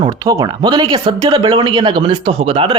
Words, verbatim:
ನೋಡ್ತಾ ಹೋಗೋಣ. ಮೊದಲಿಗೆ ಸದ್ಯದ ಬೆಳವಣಿಗೆಯನ್ನು ಗಮನಿಸ್ತಾ ಹೋಗೋದಾದ್ರೆ